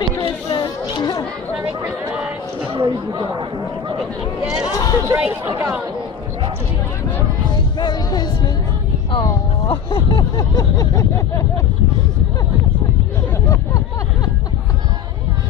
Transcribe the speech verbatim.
Christmas. Merry Christmas. Praise the God. Yes, praise the God. Merry Christmas. Aww.